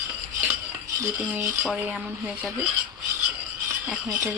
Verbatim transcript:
দু তিন মিনিট পরে এমন হয়ে যাবে। এখন এটা